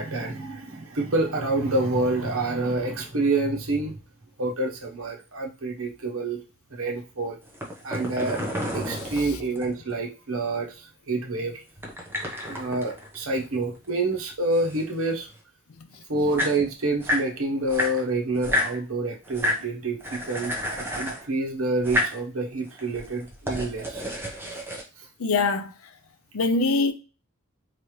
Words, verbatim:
and people around the world are uh, experiencing hotter summer, unpredictable rainfall, and uh, extreme events like floods, heat waves, uh, cyclone. Means uh, heat waves, for the instance, making the regular outdoor activity difficult and increase the risk of the heat-related illness. Yeah, when we